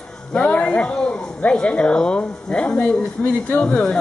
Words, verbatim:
Ja, ja, wij zijn er al. De familie Tilburg.